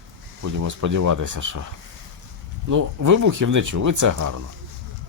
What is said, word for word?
Будемо сподіватися, що... Ну, вибухів не чув, і це гарно.